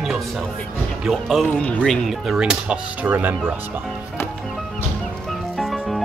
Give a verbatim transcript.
yourself your own ring, the ring toss to remember us by.